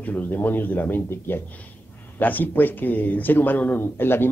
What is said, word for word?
los demonios de la mente que hay. Así pues que el ser humano, no, el animal